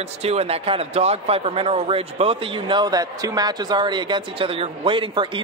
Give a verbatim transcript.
Too, in that kind of dogfight for Mineral Ridge. Both of you know that two matches already against each other. You're waiting for each